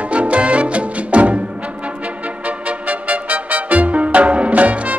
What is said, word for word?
(no speech)